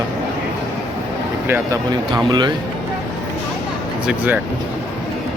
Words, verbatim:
इकडे आता आपण थांबलोय झिगझॅग